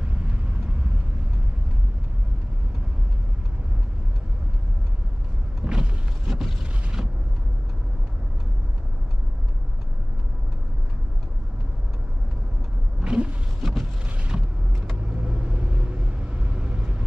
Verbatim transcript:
(no speech)